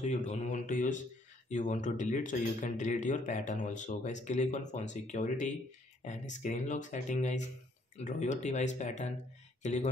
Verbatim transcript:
so you don't want to use, you want to delete, so you can delete your pattern also. Guys, click on phone security and screen lock setting. Guys, draw your device pattern, click on